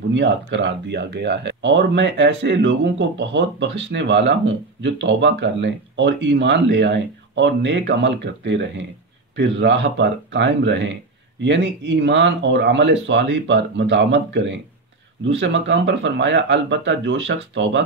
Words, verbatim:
बुनियाद करार दिया गया है। और मैं ऐसे लोगों को बहुत बख्शने वाला हूँ जो तौबा कर लें और ईमान ले आएं और नेक अमल करते रहें, फिर राह पर कायम रहें, यानी ईमान और अमल सालिह पर मदामत करें। दूसरे मकाम पर फरमाया, अलबत्ता जो शख्स तौबा